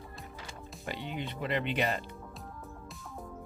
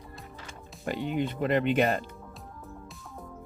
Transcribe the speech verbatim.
but you use whatever you got.